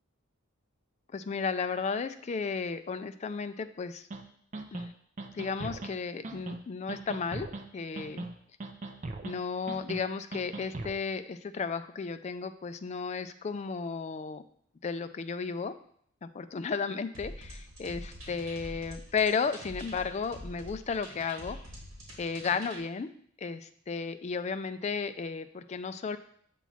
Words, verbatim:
Pues mira, la verdad es que honestamente, pues digamos que n no está mal, eh, no digamos que este este trabajo que yo tengo, pues no es como de lo que yo vivo, afortunadamente, este, pero sin embargo, me gusta lo que hago, eh, gano bien, este, y obviamente, eh, porque no sol